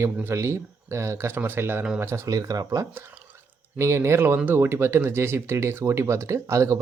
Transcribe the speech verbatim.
அப்படின்னு சொல்லி கஸ்டமர் சைடில் அதை நம்ம மச்சான் சொல்லியிருக்கிறாப்புல. நீங்கள் நேரில் வந்து ஓட்டி பார்த்து இந்த ஜேசிபி த்ரீ டேஸ் ஓட்டி பார்த்துட்டு அதுக்கப்புறம்